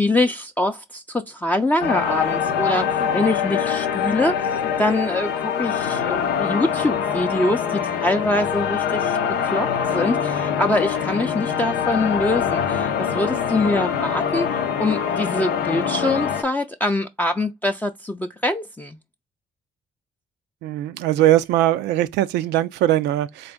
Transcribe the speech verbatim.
spiele ich oft total lange abends oder wenn ich nicht spiele, dann, äh, gucke ich, äh, YouTube-Videos, die teilweise richtig bekloppt sind, aber ich kann mich nicht davon lösen. Was würdest du mir raten, um diese Bildschirmzeit am Abend besser zu begrenzen? Mhm. Also, erst mal recht herzlichen Dank für deine